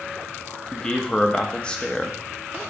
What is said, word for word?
He gave her a baffled stare.